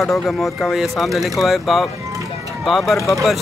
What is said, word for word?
हो गया मौत का। ये सामने लिखा हुआ है बा, बाबर बब्बर